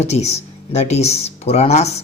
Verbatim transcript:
Shrutis, that is Puranas,